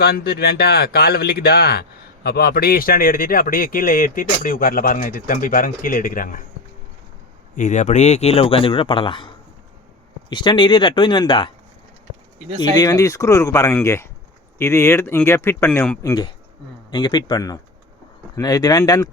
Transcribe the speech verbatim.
உட்காந்துட்டு வேண்டாம், காலை வலிக்குதா, அப்போ அப்படியே ஸ்டாண்ட் எடுத்துகிட்டு அப்படியே கீழே எடுத்துகிட்டு அப்படியே உட்காரல. பாருங்கள், இது தம்பி பாருங்கள் கீழே எடுக்கிறாங்க. இது அப்படியே கீழே உட்காந்து கூட படலாம். ஸ்டாண்ட் இது டொயின் வந்தா இது வந்து ஸ்க்ரூ இருக்குது பாருங்கள். இங்கே இது எடுத்து இங்கே ஃபிட் பண்ணும், இங்கே இங்கே ஃபிட் பண்ணணும். இது வேண்டாம்